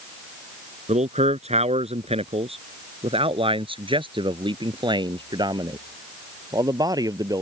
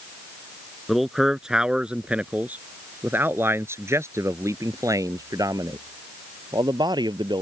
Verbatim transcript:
Little curved towers and pinnacles, with outlines suggestive of leaping flames, predominate, while the body of the building